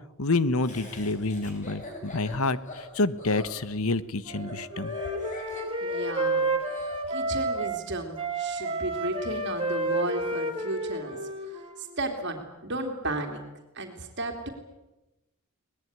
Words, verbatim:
We know the delivery number by heart, so that's real kitchen wisdom. Yeah, kitchen wisdom should be written on the wall for future us. Step one, don't panic. And step two,